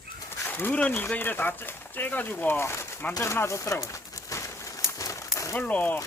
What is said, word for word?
그런 이거 이래 다 째, 째가지고 만들어 놔줬더라고. 이걸로